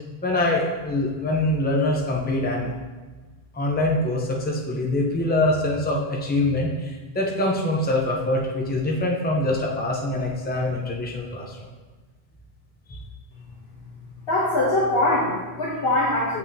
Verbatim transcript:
When I when learners complete an online course successfully, they feel a sense of achievement that comes from self-effort, which is different from just a passing an exam in a traditional classroom. That's such a point. Good point, actually.